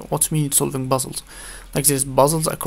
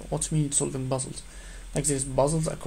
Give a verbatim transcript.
What mean solving puzzles? Like there's puzzles across